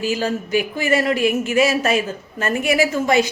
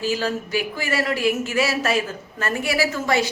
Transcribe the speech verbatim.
ಇಲ್ಲೊಂದು ಬೆಕ್ಕು ಇದೆ ನೋಡಿ ಹೆಂಗಿದೆ ಅಂತ. ಇದು ನನಗೇನೆ ತುಂಬ ಇಷ್ಟ.